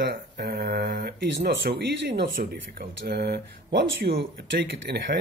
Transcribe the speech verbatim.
Uh, is not so easy, not so difficult. Uh, once you take it in hand,